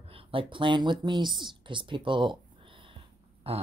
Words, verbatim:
like plan with me, because people